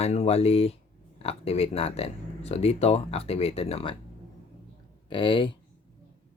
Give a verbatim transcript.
manually activate natin. So dito activated naman. Okay,